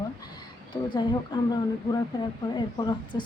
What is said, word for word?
তো যাই হোক আমরা অনেক ঘোরাফেরার পর এরপর হচ্ছে